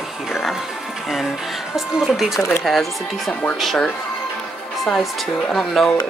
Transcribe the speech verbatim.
here. And that's the little detail it has. It's a decent work shirt, size two. I don't know